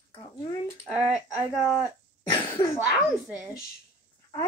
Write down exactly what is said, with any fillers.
Got one. Alright, I got clownfish.